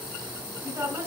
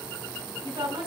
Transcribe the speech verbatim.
Kita